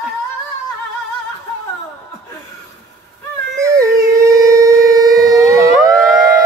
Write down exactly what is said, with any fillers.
(no speech)